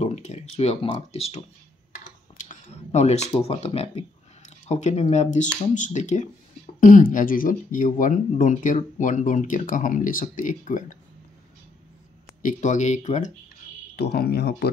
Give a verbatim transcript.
don't carry, so we have marked this term. Now let's go for the mapping. How can we map these terms? देखिए as usual ये one don't care one don't care का हम ले सकते एक Quad, एक तो आ गया एक क्वेड, तो हम यहाँ पर